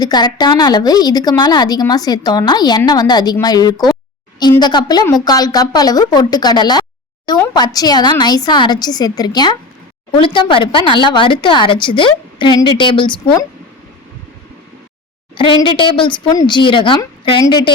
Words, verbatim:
இது கரெக்டான அளவு. இதுக்கு மேலே அதிகமாக சேர்த்தோன்னா எண்ணெய் வந்து அதிகமாக இழுக்கும். இந்த கப்பில் முக்கால் கப் அளவு பொட்டுக்கடலை, இதுவும் பச்சையாக தான் நைஸாக அரைச்சி சேர்த்துருக்கேன். உளுத்தம் பருப்பை நல்லா வறுத்து அரைச்சிது ரெண்டு டேபிள் ஸ்பூன், ரெண்டு டேபிள் ஸ்பூன் ஜீரகம், ரெண்டு டே